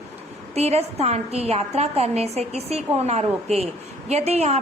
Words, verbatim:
तीर्थ स्थान की यात्रा करने से किसी को ना रोके। यदि आप